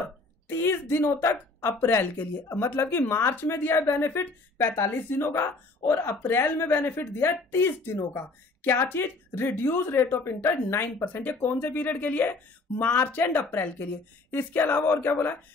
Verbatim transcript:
तीस दिनों तक अप्रैल के लिए, मतलब कि मार्च में दिया है बेनिफिट पैंतालीस दिनों का और अप्रैल में बेनिफिट दिया है तीस दिनों का। क्या चीज? Reduce rate of interest nine percent. ये कौन से पीरियड के लिए? मार्च एंड अप्रैल के लिए। इसके अलावा और क्या बोला है?